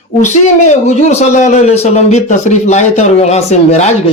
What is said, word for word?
उसी में हुजूर सल्लल्लाहु अलैहि वसल्लम भी तशरीफ लाए थे और वहां से मेराज गए।